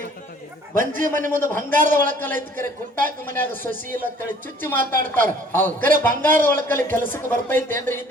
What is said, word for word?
ಬಂಜಿ ಮನೆ ಮುಂದೆ ಬಂಗಾರದ ಒಳಕಲ್ಲ ಐತಿ ಕರೆ ಕುಟ್ಟಾಕ ಮನ್ಯಾಗ ಸೊಸಿ ಇಲ್ಲ ಅಂತೇಳಿ ಚುಚ್ಚಿ ಮಾತಾಡ್ತಾರ ಕರೆ ಬಂಗಾರದ ಒಳಕಲ್ಲಿ ಕೆಲಸಕ್ಕೆ ಬರ್ತೈತಿ ಏನ್ರಿ